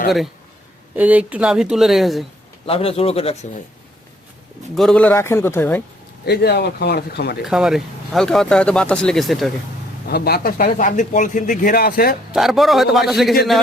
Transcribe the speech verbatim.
করে এই যে একটু নাভি তুলে রেখেছে, নাভিটা জোড়ো করে রাখছে ভাই। গরুগুলো রাখেন কোথায় ভাই? এই যে আমার খামার আছে, খামারে খামারে হালকা হালকা হয়তো বাতাস লেগেছে, এটাকে বাতাস লাগে, চারদিক পলিথিন দিয়ে ঘেরা আছে, তারপরও হয়তো বাতাস লেগেছে না।